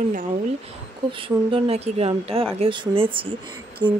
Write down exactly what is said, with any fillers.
নাউল খুব সুন্দর নাকি গ্রামটা, আগেও শুনেছি, কিন্তু